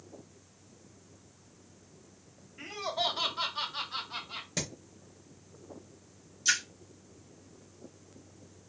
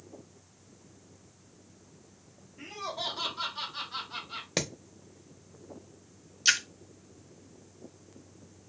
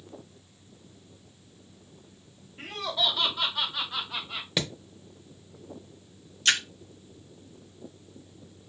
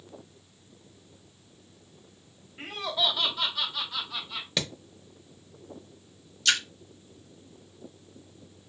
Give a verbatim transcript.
(no speech)